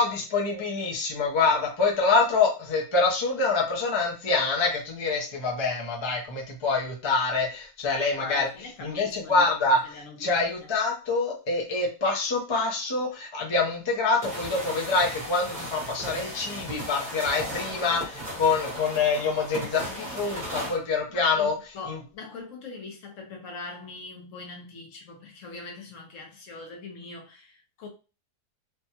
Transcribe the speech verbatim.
disponibilissima, guarda. Poi tra l'altro per assurdo è una persona anziana che tu diresti vabbè, ma dai, come ti può aiutare, cioè lei magari invece guarda ci ha aiutato e, e passo passo abbiamo integrato. Poi dopo vedrai che quando ti fanno passare i cibi partirai prima con, con gli omogenizzati di frutta, poi piano piano in... da quel punto di vista, per prepararmi un po' in anticipo, perché ovviamente sono anche ansiosa di mio,